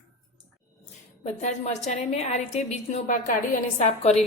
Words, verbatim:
બધા જ મરચાંને મેં આ રીતે બીજનો ભાગ કાઢી અને સાફ કરી